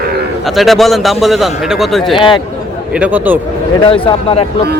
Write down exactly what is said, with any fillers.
আচ্ছা এটা বলেন, দাম বলে দেন, এটা কত হয়েছে? এক। এটা কত? এটা হয়েছে আপনার এক লক্ষ